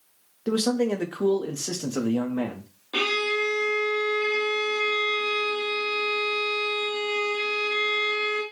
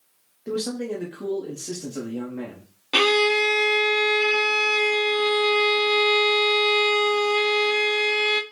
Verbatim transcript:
There was something in the cool insistence of the young man.